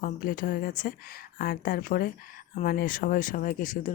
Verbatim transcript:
Complete হয়ে গেছে। আর তারপরে মানে সবাই সবাইকে সিঁদুর